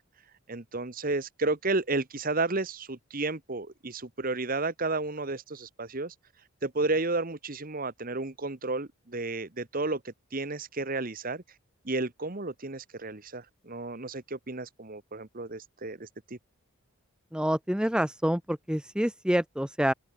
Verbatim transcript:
Entonces, creo que el el quizá darles su tiempo y su prioridad a cada uno de estos espacios, te podría ayudar muchísimo a tener un control de de todo lo que tienes que realizar y el cómo lo tienes que realizar. No no sé qué opinas como, por ejemplo, de este de este tip. No, tienes razón, porque sí es cierto, o sea